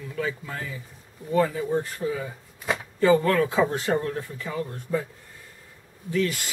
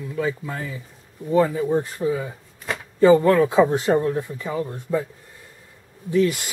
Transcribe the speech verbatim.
like my one that works for the, you know, one will cover several different calibers, but these